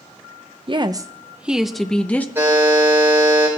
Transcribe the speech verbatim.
Yes, he is to be dis-